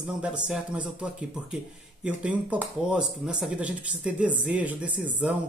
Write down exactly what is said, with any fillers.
não deram certo, mas eu estou aqui porque eu tenho um propósito. Nessa vida a gente precisa ter desejo, decisão,